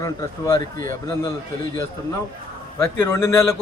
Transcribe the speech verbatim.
Trust వారికి అభినందనలు తెలియజేస్తున్నాం. ప్రతి రెండు నెలలకు